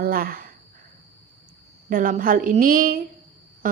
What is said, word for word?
Allah. Dalam hal ini